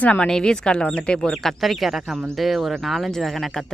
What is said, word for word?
நம்ம நெய்வேஸ் கார்டில் வந்துட்டு இப்போ ஒரு கத்தரிக்காய் ரகம் வந்து ஒரு நாலஞ்சு வகையான கத்தரி